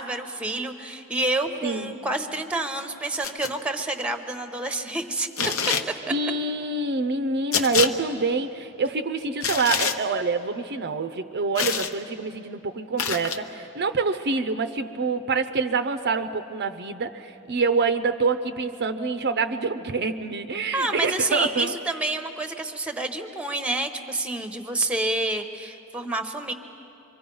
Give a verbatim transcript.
era o filho, e eu com Sim. quase trinta anos pensando que eu não quero ser grávida na adolescência. Sim, menina, eu também. Eu fico me sentindo, sei lá, olha, vou mentir não, eu, fico, eu olho essas coisas e fico me sentindo um pouco incompleta. Não pelo filho, mas tipo, parece que eles avançaram um pouco na vida e eu ainda tô aqui pensando em jogar videogame. Ah, mas assim, isso também é uma coisa que a sociedade impõe, né? Tipo assim, de você formar família.